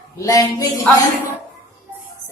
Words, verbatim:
language है